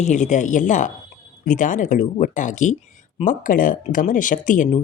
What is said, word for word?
ಹೇಳಿದ ಎಲ್ಲ ವಿಧಾನಗಳು ಒಟ್ಟಾಗಿ ಮಕ್ಕಳ ಗಮನ ಶಕ್ತಿಯನ್ನು